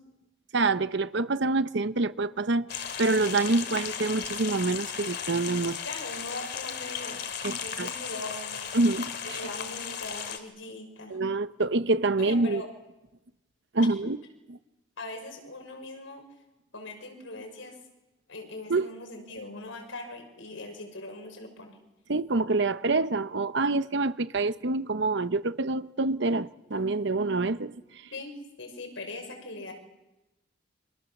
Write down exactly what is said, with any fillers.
O sea, de que le puede pasar un accidente, le puede pasar, pero los daños pueden ser muchísimo menos que si quedan en moto. Claro, no va a ser un Exacto. Ujú. accidente, digamos, sea sencillita. Exacto. Y que Oye, también, pero ajá, a veces uno mismo comete imprudencias en, en ese mismo sentido. Uno va en carro y, y el cinturón no se lo pone. sí, como que le da pereza, o ay, es que me pica, y es que me incomoda. Yo creo que son tonteras también de uno a veces. Sí, sí, sí, pereza que le da.